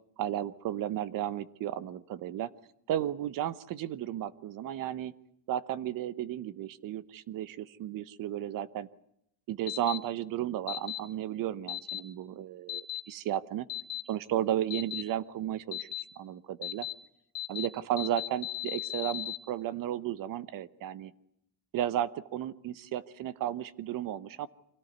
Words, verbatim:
Hâlâ bu problemler devam ediyor anladığım kadarıyla. Tabii bu bu can sıkıcı bir durum baktığın zaman. Yani, zaten bir de dediğin gibi, işte, yurt dışında yaşıyorsun, bir sürü böyle zaten bir dezavantajlı durum da var. An anlayabiliyorum yani senin bu, eee, hissiyatını. Sonuçta orada böyle yeni bir düzen kurmaya çalışıyorsun anladığım kadarıyla. Ha, bir de kafanda zaten bir ekstradan bu problemler olduğu zaman evet, yani, biraz artık onun inisiyatifine kalmış bir durum olmuş